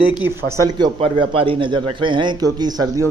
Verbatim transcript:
की फसल के ऊपर व्यापारी नजर रख रहे हैं, क्योंकि सर्दियों